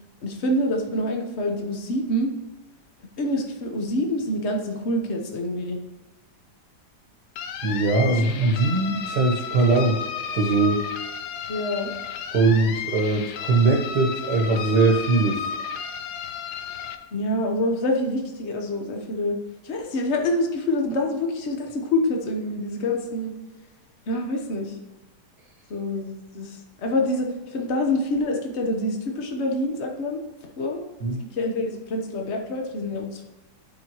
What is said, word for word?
Und ich finde, da ist mir noch eingefallen, die U sieben, irgendwie das Gefühl, U sieben sind die ganzen Cool Kids irgendwie. Ja, also U sieben ist halt super lang. Also. Ja. Und äh, connectet einfach sehr vieles. Ja, aber sehr viel wichtiger, also sehr viele. Ich weiß nicht, ich habe irgendwie das Gefühl, dass da sind wirklich die ganzen Cool Kids irgendwie, diese ganzen. Ja, weiß nicht. So, das, einfach diese, ich finde, da sind viele, es gibt ja dieses typische Berlin, sagt man. So. Mhm. Es gibt ja entweder diese Prenzlauer Bergleute, die sind ja uns